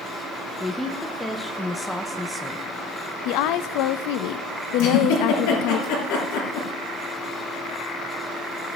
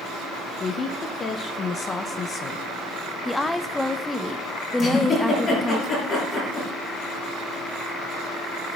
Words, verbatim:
We heat the fish in the sauce and serve. The eyes glow freely, the nose after the coat.